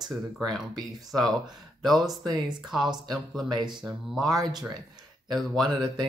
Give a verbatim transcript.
to the ground beef. So those things cause inflammation. Margarine is one of the things